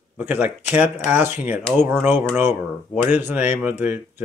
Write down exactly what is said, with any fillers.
because I kept asking it over and over and over. What is the name of the,